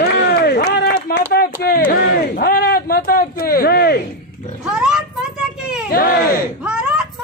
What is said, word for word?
भारत माता की भारत माता की भारत माता की भारत